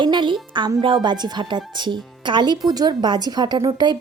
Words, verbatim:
Finally আমরাও বাজি ফাটাচ্ছি। কালী পুজোর বাজি ফাটানোটাই